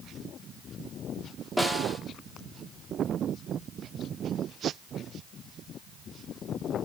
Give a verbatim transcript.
(no speech)